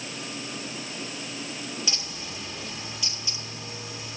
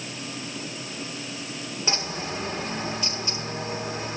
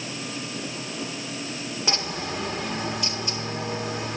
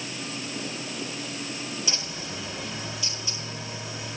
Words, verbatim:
(no speech)